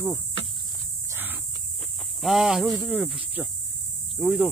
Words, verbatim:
자, 아, 여기도, 여기 보십시오. 여기도